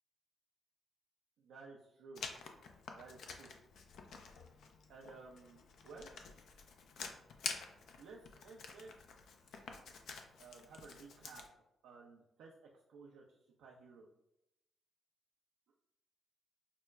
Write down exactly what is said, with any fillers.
That is true. That is true. And um, well, let's let's, let's uh, have a recap on first exposure to superhero.